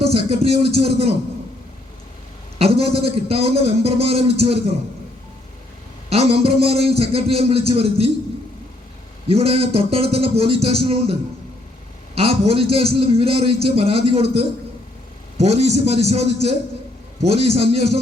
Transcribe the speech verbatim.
സെക്രട്ടറിയെ വിളിച്ചു വരുത്തണം. അതുപോലെ തന്നെ കിട്ടാവുന്ന മെമ്പർമാരെ വിളിച്ചു വരുത്തണം. ആ മെമ്പർമാരെയും സെക്രട്ടറിയെയും വിളിച്ചു വരുത്തി ഇവിടെ തൊട്ടടുത്ത് തന്നെ പോലീസ് സ്റ്റേഷനുണ്ട്. ആ പോലീസ് സ്റ്റേഷനിൽ വിവരം അറിയിച്ച് പരാതി കൊടുത്ത് പോലീസ് പരിശോധിച്ച് പോലീസ് അന്വേഷണം